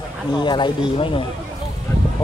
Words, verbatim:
มีอะไรดีไหมเนี่ย